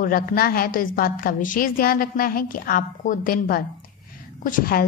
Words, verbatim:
रखना है तो इस बात का विशेष ध्यान रखना है कि आपको दिन भर कुछ हेल्थ